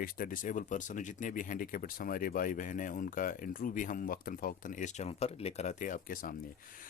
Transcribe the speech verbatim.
The disable person, जितने भी handicapped हमारे भाई बहन हैं उनका इंटरव्यू भी हम वक्तन फ़वक्तन इस चैनल पर लेकर आते हैं आपके सामने।